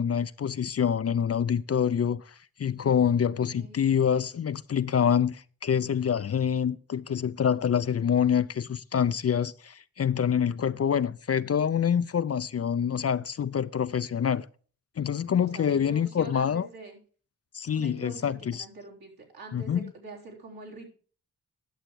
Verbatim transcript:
una exposición en un auditorio y con diapositivas me explicaban qué es el yagé, de qué se trata la ceremonia, qué sustancias entran en el cuerpo. Bueno, fue toda una información, o sea, súper profesional. Entonces, O como sea, quedé bien funciona informado. desde, Sí, disculpa que te exacto. y s- interrumpirte, antes de, ujú. de hacer como el ritual